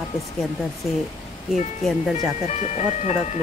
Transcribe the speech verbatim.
आप इसके अंदर से केव के अंदर जाकर के और थोड़ा